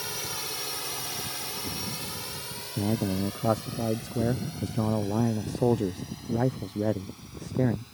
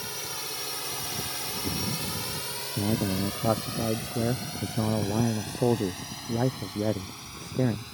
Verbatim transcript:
Diagonally across the guard square was drawn a line of soldiers, rifles ready, staring